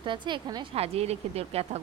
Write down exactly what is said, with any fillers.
আছে, এখানে সাজিয়ে রেখে দিই ওর ক্যাথা।